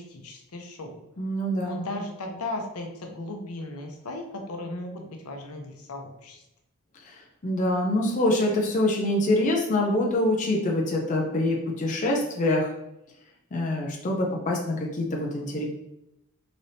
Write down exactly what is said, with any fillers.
шоу. Ну Но да. даже тогда остаются глубинные слои, которые могут быть важны для сообщества. Да, ну слушай, это всё очень интересно. Буду учитывать это при путешествиях, э, чтобы попасть на какие-то вот интере